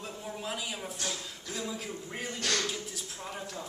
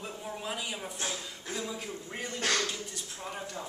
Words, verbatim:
bit more money, I'm afraid, then we could really, really get this product off.